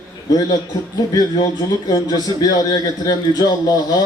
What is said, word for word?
böyle kutlu bir yolculuk öncesi bir araya getiren Yüce Allah'a